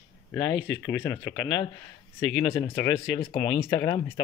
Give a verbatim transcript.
like, suscribirse a nuestro canal, seguirnos en nuestras redes sociales como Instagram. Está